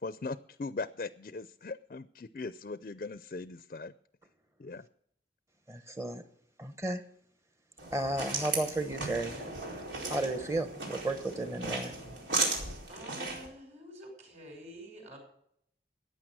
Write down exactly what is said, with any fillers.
was not too bad, I guess. I'm curious what you're gonna say this time. Yeah. Excellent. Okay. Uh, how about for you, Terry? How did it feel? What worked with it and why?